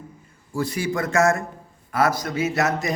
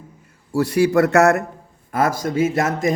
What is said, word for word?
उसी प्रकार आप सभी जानते हैं